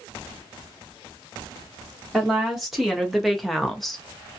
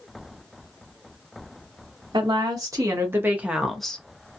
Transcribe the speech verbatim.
At last he entered the bakehouse.